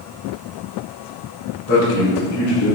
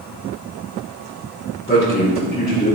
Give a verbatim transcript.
That came to future